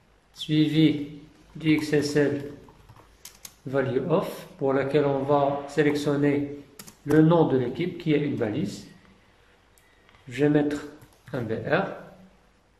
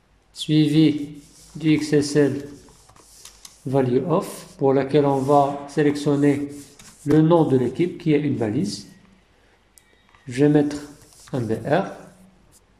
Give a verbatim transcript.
suivi du X S L value of, pour laquelle on va sélectionner le nom de l'équipe qui est une balise. Je vais mettre un B R